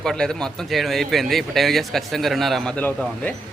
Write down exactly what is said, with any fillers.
పట్లేదు మొత్తం చేయడం అయిపోయింది. ఇప్పుడు టైం చేసి ఖచ్చితంగా రెండున్నర మధ్యలో అవుతా ఉంది.